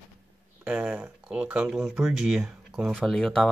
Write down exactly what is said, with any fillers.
é, colocando um por dia. Como eu falei, eu tava